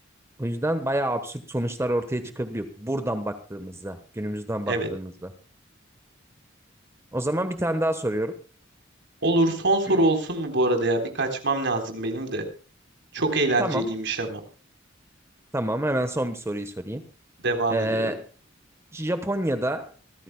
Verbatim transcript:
O yüzden bayağı absürt sonuçlar ortaya çıkabiliyor. Buradan baktığımızda, günümüzden Evet. baktığımızda. O zaman bir tane daha soruyorum. Olur, son soru olsun mu bu arada ya? Bir kaçmam lazım benim de. Çok Tamam. eğlenceliymiş ama. Tamam, hemen son bir soruyu sorayım. Devam ediyorum. Ee, Japonya'da